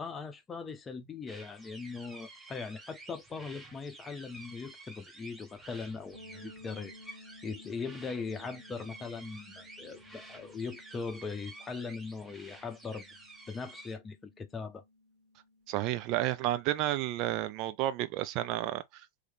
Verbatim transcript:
آه، أنا أشوفها هذه سلبية يعني إنه يعني حتى الطالب ما يتعلم إنه يكتب بإيده مثلًا أو إنه يقدر يت يبدأ يعبّر مثلًا ب ويكتب، يتعلم إنه يعبّر بنفسه يعني في الكتابة. صحيح، لأ إحنا عندنا ال الموضوع بيبقى سَنة